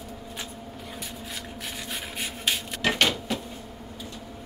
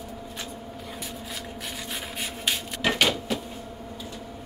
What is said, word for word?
(no speech)